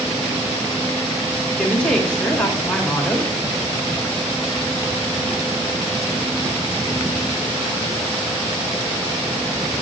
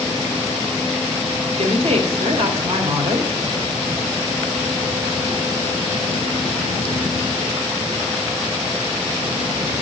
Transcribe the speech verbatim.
Give and take, sir. That's my motto.